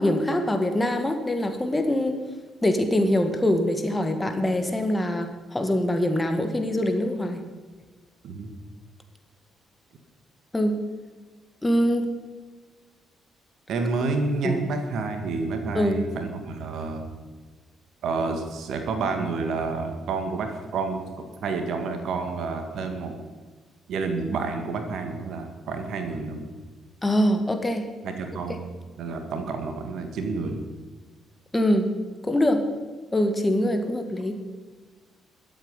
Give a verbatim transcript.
hiểm khác vào Việt Nam á, nên là không biết, để chị tìm hiểu thử, để chị hỏi bạn bè xem là họ dùng bảo hiểm nào mỗi khi đi du lịch nước ngoài. Ừ. Ừm, Em mới nhắc bác hai thì bác hai ừ. phản hồi là ờ, sẽ có ba người là con của bác, con hai vợ chồng với lại con, và thêm một gia đình bạn của bác hai nữa là khoảng hai người nữa, Ờ, ok. hai cha Ok. con, nên là tổng cộng là khoảng là chín người. Ừ, cũng được. Ừ, chín người cũng hợp lý.